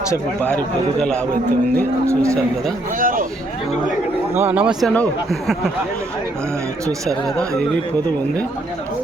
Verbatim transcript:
చెప్పు భారీ పొదుగా లాభ అయితే ఉంది చూశారు కదా. నమస్తే అన్న చూశారు కదా, ఇది పొదుగు ఉంది.